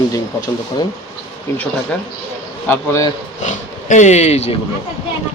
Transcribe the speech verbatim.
ডিম পছন্দ করেন তিনশো টাকা। তারপরে এই যেগুলো